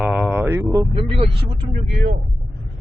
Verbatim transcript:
아, 이거 연비가 이십오 점 육이에요